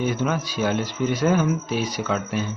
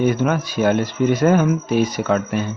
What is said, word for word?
तेईस दूना छियालीस, फिर इसे हम तेईस से काटते हैं।